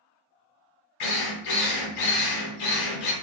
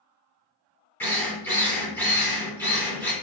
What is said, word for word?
(no speech)